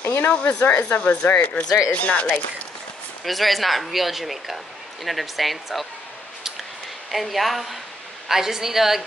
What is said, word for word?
And you know, resort is a resort. Resort is not like, resort is not real Jamaica. You know what I'm saying? So, and yeah, I just need to